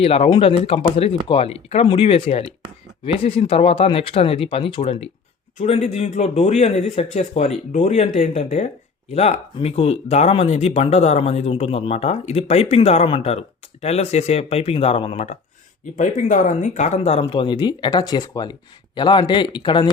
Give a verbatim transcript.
ఇలా రౌండ్ అనేది కంపల్సరీ తిప్పుకోవాలి. ఇక్కడ ముడి వేసేయాలి. వేసేసిన తర్వాత నెక్స్ట్ అనేది పని చూడండి. చూడండి దీంట్లో డోరీ అనేది సెట్ చేసుకోవాలి. డోరీ అంటే ఏంటంటే ఇలా మీకు దారం అనేది బండ దారం అనేది ఉంటుందన్నమాట. ఇది పైపింగ్ దారం అంటారు, టైలర్స్ చేసే పైపింగ్ దారం అన్నమాట. ఈ పైపింగ్ దారాన్ని కాటన్ దారంతో అనేది అటాచ్ చేసుకోవాలి. ఎలా అంటే ఇక్కడ